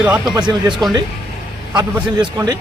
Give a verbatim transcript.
ఆత్మ పరిశీలన చేసుకోండి ఆత్మ పరిశీలన చేసుకోండి